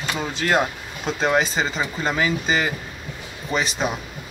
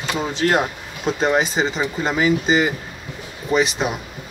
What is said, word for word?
tecnologia poteva essere tranquillamente questa.